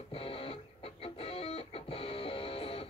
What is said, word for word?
(no speech)